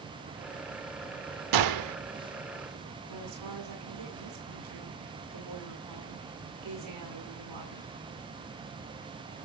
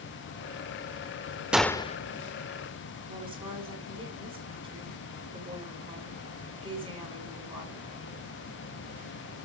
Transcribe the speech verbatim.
And as far as I can get in this country, the border of Mexico is out of the water.